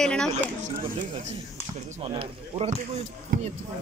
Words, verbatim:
लेना